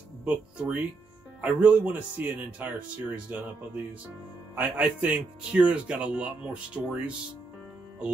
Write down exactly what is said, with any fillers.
book three. I really want to see an entire series done up of these. I, I think Kira's got a lot more stories